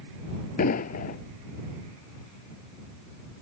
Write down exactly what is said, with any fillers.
(no speech)